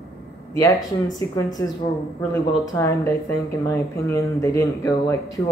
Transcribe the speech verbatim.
The action sequences were really well timed, I think, in my opinion. They didn't go like too